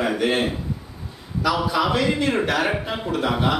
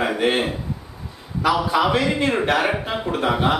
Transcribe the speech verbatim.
ಇದೆ. ನಾವು ಕಾವೇರಿ ನೀರು ಡೈರೆಕ್ಟ್ ಆಗಿ ಕುಡಿದಾಗ